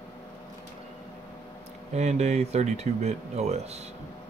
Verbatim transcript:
and a thirty-two bit O S.